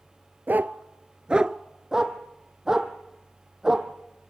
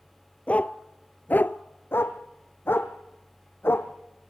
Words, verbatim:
(no speech)